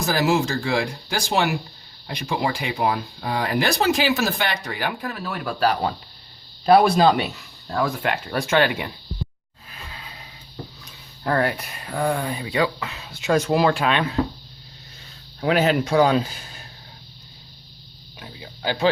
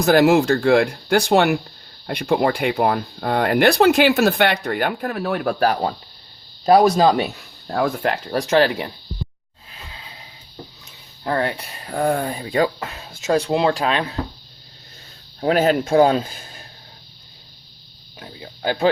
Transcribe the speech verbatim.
that I moved are good. This one, I should put more tape on. Uh, and this one came from the factory. I'm kind of annoyed about that one. That was not me. That was the factory. Let's try that again. Alright, uh, here we go. Let's try this one more time. I went ahead and put on... There we go. I put